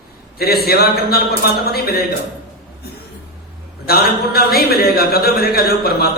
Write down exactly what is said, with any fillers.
ਤੇਰੇ ਸੇਵਾ ਕਰਨ ਨਾਲ ਪਰਮਾਤਮਾ ਨਹੀਂ ਮਿਲੇਗਾ, ਦਾਨ ਪੁੰਨ ਨਾਲ ਨਹੀਂ ਮਿਲੇਗਾ। ਕਦੋਂ ਮਿਲੇਗਾ? ਜਦੋਂ ਪਰਮਾਤਮਾ